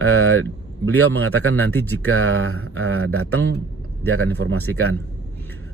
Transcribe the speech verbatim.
uh, beliau mengatakan nanti jika uh, datang dia akan informasikan.